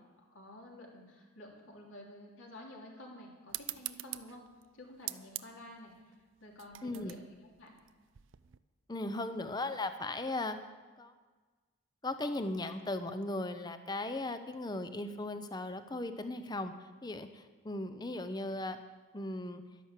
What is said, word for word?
có lượng lượng người theo dõi nhiều hay không này, có thích hay không, đúng không? Chứ không phải là nhìn qua like này, rồi còn cái dấu hiệu Ừm. gì không bạn? Ừm, hơn nữa là phải, a, có có cái nhìn nhận từ mọi người là cái, a, cái người influencer đó có uy tín hay không. Ví dụ ừm, ví dụ như, a, ừm